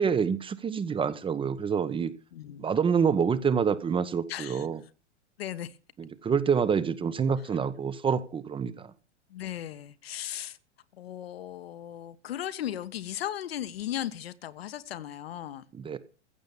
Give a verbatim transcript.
예 익숙해지지가 않더라고요. 그래서 이 음. 맛없는 거 먹을 때마다 불만스럽고요. 네네. 인제 그럴 때마다 이제 좀 생각도 나고 서럽고 그럽니다. 네. 어 그러시면 여기 이사 온 지는 이 년 되셨다고 하셨잖아요. 네.